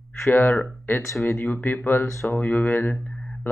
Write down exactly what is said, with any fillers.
share it with you people, so you will